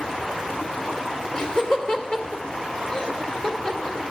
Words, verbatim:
(no speech)